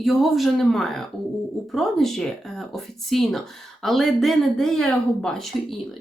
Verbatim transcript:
Його вже немає у, у, у продажі е, офіційно, але де-не-де я його бачу іноді.